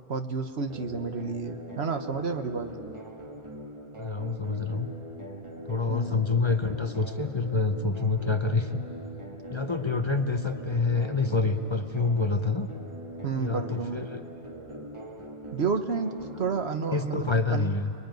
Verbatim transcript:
बहुत यूजफुल चीज़ है मेरे लिए, है ना? समझ गया मेरी बात? हाँ वो समझ रहा हूँ, थोड़ा और समझूंगा एक घंटा सोच के, फिर मैं सोचूंगा क्या करें। या तो डिओड्रेंट दे सकते हैं, नहीं सॉरी परफ्यूम बोला था ना, या तो फिर डिओड्रेंट थोड़ा अनो इसका फायदा नहीं है।